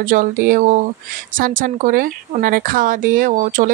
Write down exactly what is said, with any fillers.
জল দিয়ে ও স্নান স্নান করে ওনারে খাওয়া দিয়ে ও চলে